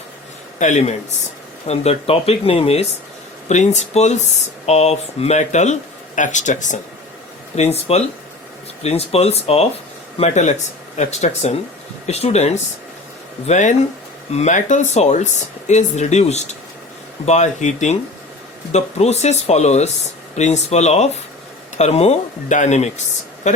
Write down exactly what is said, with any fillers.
elements, and the topic name is Principles of Metal Extraction. Principle, Principles of Metal ex Extraction. Students, when metal salts is reduced by heating, the process follows principle of thermodynamics.